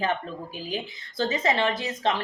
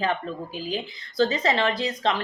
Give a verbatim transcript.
आप लोगों के लिए. So this energy is coming